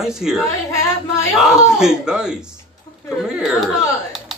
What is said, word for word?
nice here. I have my own. I'm being nice. Come here.